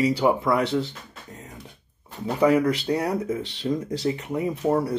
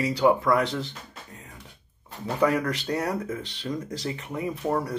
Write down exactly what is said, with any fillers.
top prizes. And from what I understand, as soon as a claim form is